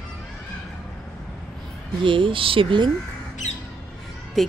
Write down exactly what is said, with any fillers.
ये शिवलिंग